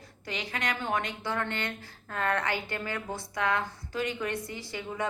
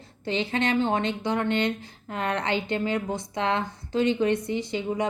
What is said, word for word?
তো এখানে আমি অনেক ধরনের আইটেমের বস্তা তৈরি করেছি, সেগুলো